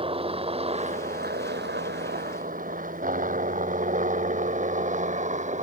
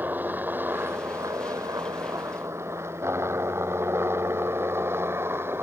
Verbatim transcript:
(no speech)